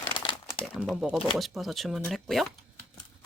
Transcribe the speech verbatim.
네, 한번 먹어보고 싶어서 주문을 했고요.